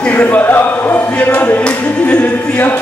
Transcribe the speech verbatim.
Di verdad, no, pierna de energía.